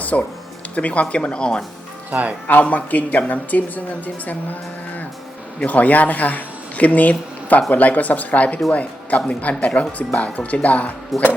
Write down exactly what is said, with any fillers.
สดจะมีความเค็มอ่อนๆใช่เอามากินกับน้ำจิ้มซึ่งน้ำจิ้มแซ่บมากเดี๋ยวขออนุญาตนะคะคลิปนี้ฝากกดไลค์กด ซับสไครบ์ ให้ด้วยกับ หนึ่งพันแปดร้อยหกสิบบาทของเจดา